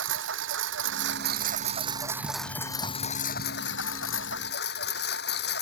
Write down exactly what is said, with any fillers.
(no speech)